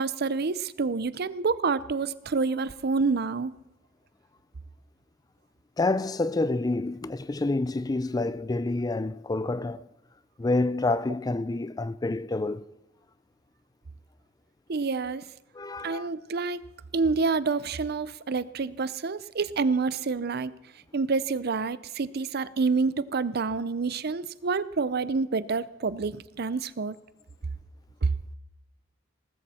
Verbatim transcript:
Service too. You can book autos through your phone now. That's such a relief, especially in cities like Delhi and Kolkata, where traffic can be unpredictable. Yes, and like India adoption of electric buses is immersive, like impressive, right? Cities are aiming to cut down emissions while providing better public transport.